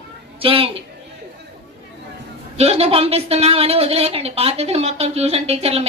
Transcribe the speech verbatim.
చేయండి. ట్యూషన్ పంపిస్తున్నామని వదిలేయకండి, బాధ్యతను మొత్తం ట్యూషన్ టీచర్ల